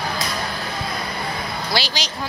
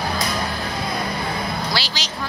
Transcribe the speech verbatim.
Wait, wait, hold on.